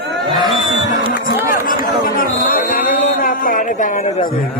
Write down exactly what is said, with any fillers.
Nah,